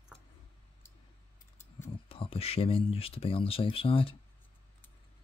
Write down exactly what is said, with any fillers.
I'll pop a shim in just to be on the safe side.